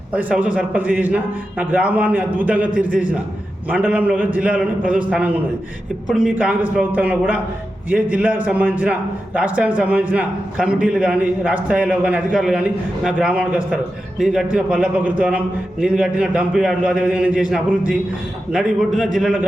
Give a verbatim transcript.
పది సంవత్సరాలు సర్పంచ్ చేసిన, నా గ్రామాన్ని అద్భుతంగా తీర్చిదిద్దిన, మండలంలో జిల్లాలోనే ప్రథమ స్థానంగా ఉన్నది. ఇప్పుడు మీ కాంగ్రెస్ ప్రభుత్వంలో కూడా ఏ జిల్లాకు సంబంధించిన రాష్ట్రానికి సంబంధించిన కమిటీలు కానీ రాష్ట్ర స్థాయిలో కానీ అధికారులు కానీ నా గ్రామానికి వస్తారు. నేను కట్టిన పల్లె ప్రకృతివనం, నేను కట్టిన డంప్ యార్డులు, అదేవిధంగా నేను చేసిన అభివృద్ధి నడి ఒడ్డున జిల్లాల